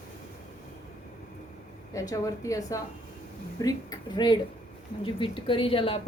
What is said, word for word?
त्याच्यावरती असा brick red म्हणजे विटकरी ज्याला